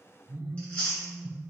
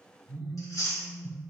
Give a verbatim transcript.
(no speech)